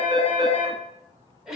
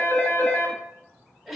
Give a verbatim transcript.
(no speech)